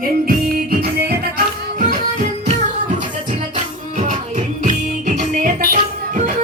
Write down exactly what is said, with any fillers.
ఎండి